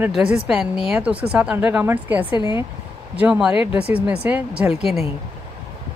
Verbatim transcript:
Dresses पहननी है तो उसके साथ अंडरगारमेंट्स कैसे लें जो हमारे ड्रेसेस में से झलके नहीं।